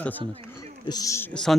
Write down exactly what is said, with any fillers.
Is